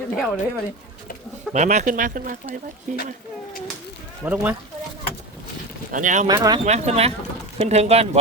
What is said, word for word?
เลี้ยวเลยมาดิมามาขึ้นมาขึ้นมาไปไปขี่มามาลูกมาอันนี้เอามามามาขึ้นมาขึ้นถึงก่อน